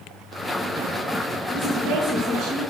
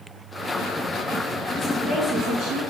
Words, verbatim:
Space is achieved.